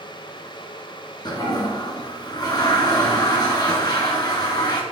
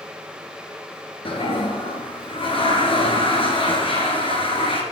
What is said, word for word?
(no speech)